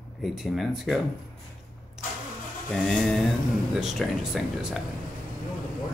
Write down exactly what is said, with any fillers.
eighteen minutes ago, and the strangest thing just happened.